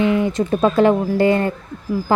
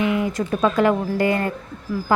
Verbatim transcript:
చుట్టుపక్కల ఉండే